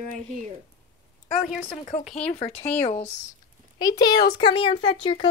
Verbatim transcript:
right here. Oh, here's some cocaine for Tails. Hey, Tails, come here and fetch your cocaine.